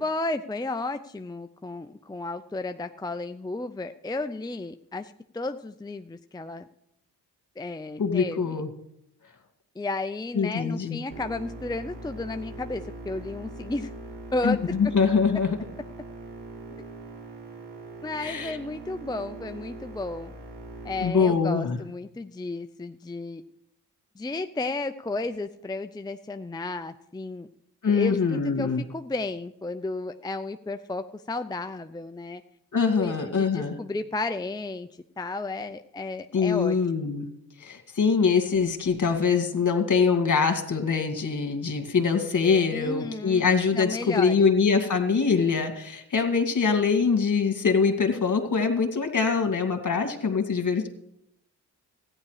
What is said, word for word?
Foi, foi ótimo com com a autora da Colleen Hoover. Eu li, acho que todos os livros que ela, eh, teve. Publicou. E aí, né, no Entendi. fim acaba misturando tudo na minha cabeça, porque eu li um seguido do outro. Mas foi muito bom, foi muito bom. Eh, eu gosto Boa. muito disso, de de ter coisas pra eu direcionar, assim. Eu sinto que eu fico Uhum. bem quando é um hiperfoco saudável, né. Tipo isso Aham, de aham. descobrir parente e tal, é é é ótimo. Sim. Sim, esses que talvez não tenham gasto, né, de de financeiro, que Uhum. ajuda a São descobrir e melhores. unir a família, realmente além de ser um hiperfoco, é muito legal, né, uma prática muito divertida.